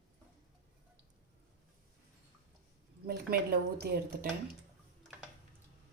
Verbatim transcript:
Milk மேடில் ஊற்றி எடுத்துட்டேன்.